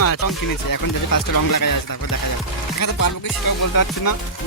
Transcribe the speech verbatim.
রং কিনেছি, এখন যদি ফার্স্টে রং লাগাই আসে তারপর দেখা যাবে। দেখাতে পারবো কি সেটাও বলতে পারছি না।